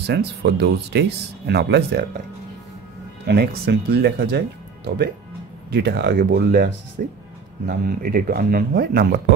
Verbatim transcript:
cents for those days and applies thereby. অনেক simply লেখা যায়, তবে যেটা আগে বললে আসছে নাম এটা একটু আননোন হয়, নাম্বার